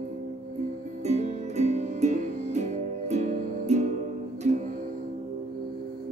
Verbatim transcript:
(no speech)